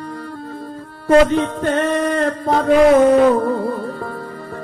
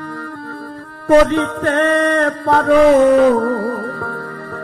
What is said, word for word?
করিতে পারো